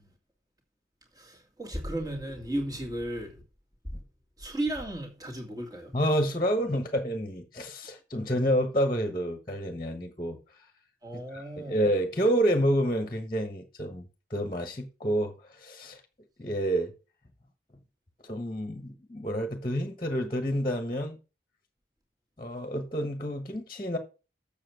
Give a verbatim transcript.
혹시 그러면은 이 음식을 술이랑 자주 먹을까요? 어, 술하고는 관련이 좀 전혀 없다고 해도 관련이 아니고, 어, 예, 겨울에 먹으면 굉장히 좀 더 맛있고, 예, 좀 뭐랄까 더 힌트를 드린다면 어, 어떤 그 김치나